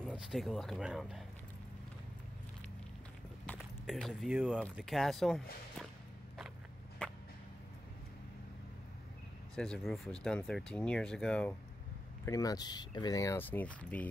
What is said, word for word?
Let's take a look around. Here's a view of the castle. It says the roof was done thirteen years ago. Pretty much everything else needs to be